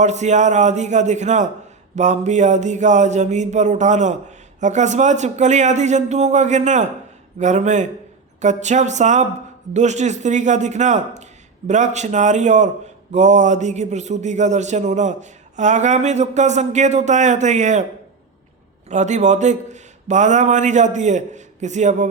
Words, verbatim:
और सियार आदि का दिखना, बाम्बी आदि का ज़मीन पर उठाना, अकस्मात छिपकली आदि जंतुओं का गिरना, घर में कच्छप, सांप, दुष्ट स्त्री का दिखना, वृक्ष, नारी और गौ आदि की प्रसूति का दर्शन होना आगामी दुख का संकेत होता है। अतः यह अति भौतिक बाधा मानी जाती है। किसी अप